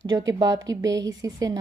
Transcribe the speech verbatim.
जो कि बाप की बेहिसी से